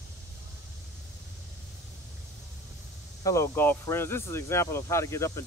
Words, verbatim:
Hello golf friends, this is an example of how to get up and